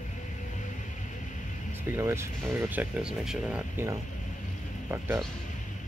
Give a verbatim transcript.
Speaking of which, I'm gonna go check those and make sure they're not, you know, fucked up.